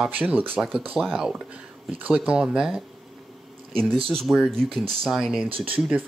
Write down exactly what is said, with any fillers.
option looks like a cloud. We click on that, and this is where you can sign into two different